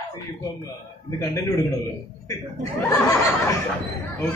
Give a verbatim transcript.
ഇപ്പം ഇന്ന് കണ്ടന്റ് കൊടുക്കണമല്ലോ.